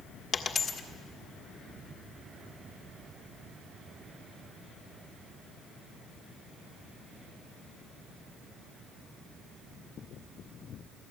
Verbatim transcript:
(no speech)